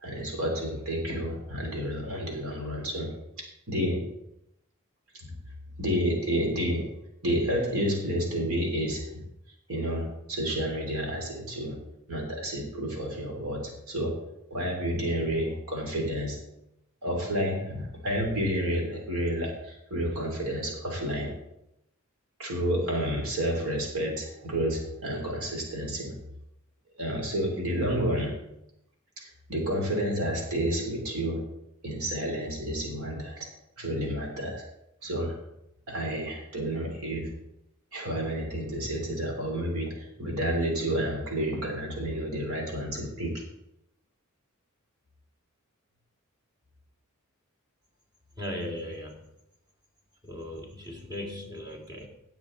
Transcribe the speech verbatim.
and it's what will take you and the and the long run. So the the the the the healthiest place to be is, you know, social media as a tool, not as a proof of your worth. So while building real confidence offline, while building real real real confidence offline through um, self-respect, growth, and consistency. Um, so in the long run, the confidence that stays with you in silence is the one that truly matters. So I don't know if you have anything to say to that, or maybe with that little um, clue, you can actually know the right one to pick. Yeah, yeah, yeah, yeah. So it just makes uh, like uh,